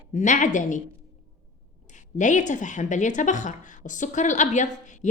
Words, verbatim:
معدني لا يتفحم بل يتبخر. والسكر الأبيض